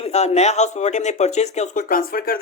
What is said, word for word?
नया house property हमने purchase किया उसको ट्रांसफर कर